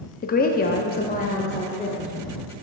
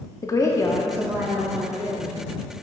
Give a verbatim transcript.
The graveyard was a mile outside the river.